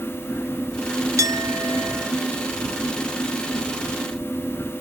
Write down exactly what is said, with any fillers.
(no speech)